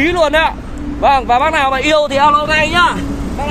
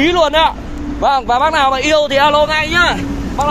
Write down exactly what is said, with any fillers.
luôn ạ. Vâng, và bác nào mà yêu thì alo ngay nhá.